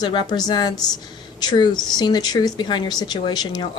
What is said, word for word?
It represents truth, seeing the truth behind your situation. You know,